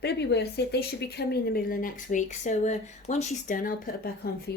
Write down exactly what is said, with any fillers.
But it'll be worth it. They should be coming in the middle of next week. So uh, when she's done, I'll put her back on for you.